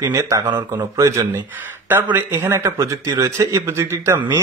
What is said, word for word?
স্ক্রিনে তাকানোর কোনো প্রয়োজন নেই। তারপরে এখানে একটা প্রযুক্তি রয়েছে, এই প্রযুক্তিটা